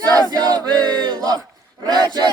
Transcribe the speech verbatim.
з'явила, рече